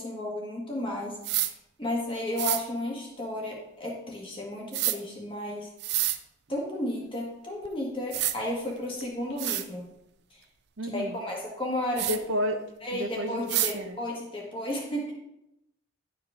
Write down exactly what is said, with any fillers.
se envolve muito mais. Mas aí eu acho uma história, é triste, é muito triste, mas tão bonita, tão bonita. Aí eu fui pro segundo livro, que uhum. aí começa como eu era depois, e depois, depois de depois e depois.